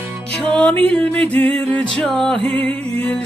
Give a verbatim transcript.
Kamil midir cahil